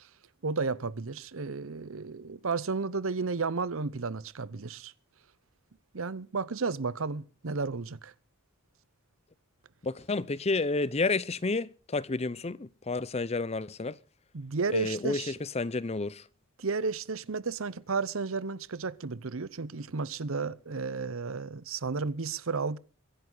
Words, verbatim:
O da yapabilir. Ee, Barcelona'da da yine Yamal ön plana çıkabilir. Yani bakacağız bakalım neler olacak. Bakalım peki e, diğer eşleşmeyi takip ediyor musun? Paris Saint-Germain Arsenal. Diğer E, o eşleşme eşleş sence ne olur? Diğer eşleşmede sanki Paris Saint-Germain çıkacak gibi duruyor. Çünkü ilk maçı da e, sanırım bir sıfır aldı.